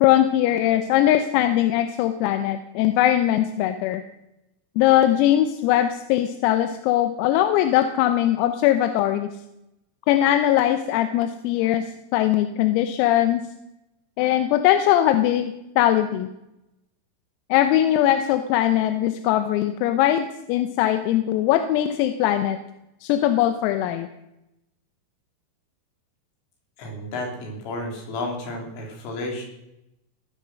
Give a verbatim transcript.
frontier is understanding exoplanet environments better. The James Webb Space Telescope, along with upcoming observatories, can analyze atmospheres, climate conditions, and potential habitability. Every new exoplanet discovery provides insight into what makes a planet suitable for life. And that informs long term exploration.